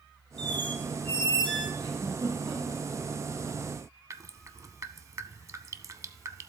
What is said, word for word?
(no speech)